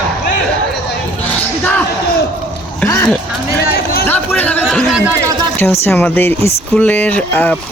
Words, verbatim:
এটা হচ্ছে আমাদের স্কুলের